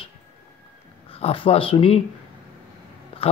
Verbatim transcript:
अफवाह सुनी,